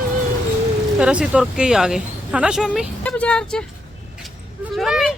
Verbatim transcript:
ਫਿਰ ਅਸੀਂ ਤੁਰ ਕੇ ਹੀ ਆ ਗਏ ਹਨਾ ਸ਼ੋਮੀ ਬਾਜ਼ਾਰ 'ਚ ਸ਼ੋਮੀ